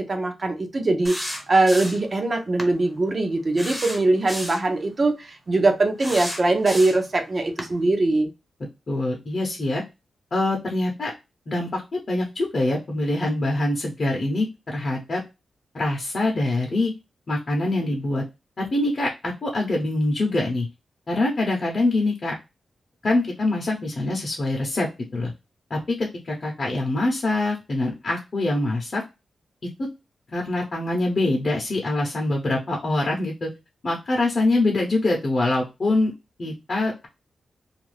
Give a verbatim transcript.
kita makan itu jadi uh, lebih enak dan lebih gurih gitu. Jadi pemilihan bahan itu juga penting ya selain dari resepnya itu sendiri. Betul, iya sih ya. Eh, ternyata dampaknya banyak juga ya pemilihan bahan segar ini terhadap rasa dari makanan yang dibuat. Tapi nih Kak, aku agak bingung juga nih. Karena kadang-kadang gini Kak, kan kita masak misalnya sesuai resep gitu loh. Tapi ketika kakak yang masak dengan aku yang masak, itu karena tangannya beda sih alasan beberapa orang gitu. Maka rasanya beda juga tuh walaupun kita